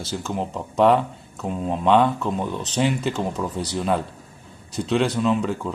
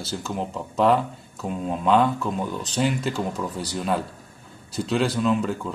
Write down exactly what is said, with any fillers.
como papá, como mamá, como docente, como profesional. Si tú eres un hombre correcto,